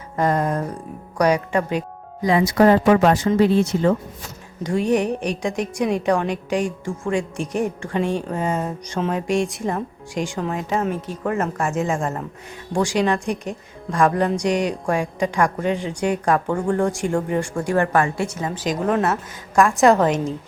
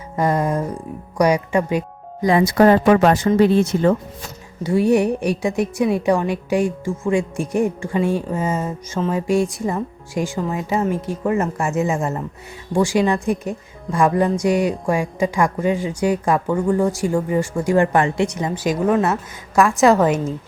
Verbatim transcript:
কয়েকটা break lunch করার পর বাসন বেরিয়েছিল ধুয়ে। এইটা দেখছেন, এটা অনেকটাই দুপুরের দিকে একটুখানি সময় পেয়েছিলাম, সেই সময়টা আমি কি করলাম কাজে লাগালাম। বসে না থেকে ভাবলাম যে কয়েকটা ঠাকুরের যে কাপড়গুলো ছিল বৃহস্পতিবার পাল্টেছিলাম, সেগুলো না কাঁচা হয়নি,